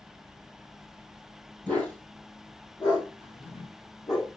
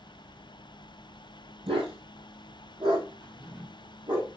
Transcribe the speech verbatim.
(no speech)